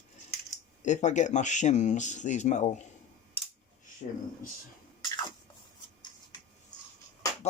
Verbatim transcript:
if I get my shims, these metal shims